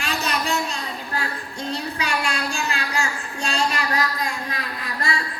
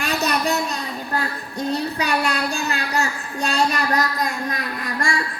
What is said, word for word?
Herkese merhaba, ilim fallarga mado, yayra bakı marhaba.